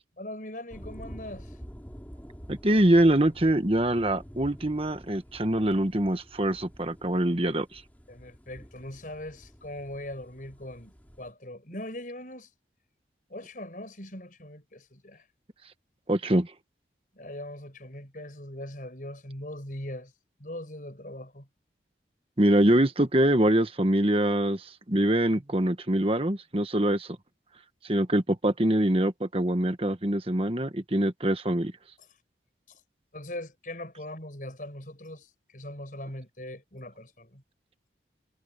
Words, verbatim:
Buenas, mi Dani, ¿cómo andas? Aquí ya en la noche, ya la última, echándole el último esfuerzo para acabar el día de hoy. En efecto, no sabes cómo voy a dormir con cuatro. No, ya llevamos ocho, ¿no? Sí, son ocho mil pesos ya. Ocho. Ya llevamos ocho mil pesos, gracias a Dios, en dos días. Dos días de trabajo. Mira, yo he visto que varias familias viven con ocho mil varos, y no solo eso, sino que el papá tiene dinero para caguamear cada fin de semana y tiene tres familias. Entonces, ¿qué no podamos gastar nosotros, que somos solamente una persona?